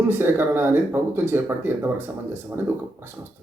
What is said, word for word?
భూమి సేకరణ అనేది ప్రభుత్వం చేపడితే ఎంతవరకు సమంజసం అనేది ఒక ప్రశ్న వస్తుంది.